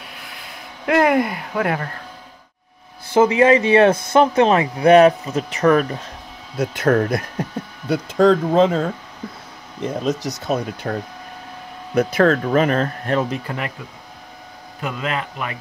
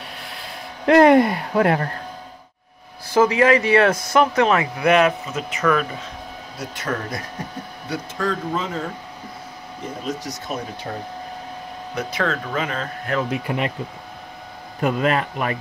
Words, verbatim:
Eh, whatever. So the idea is something like that for the turd, the turd, the turd runner. Yeah, let's just call it a turd. The turd runner, it'll be connected to that like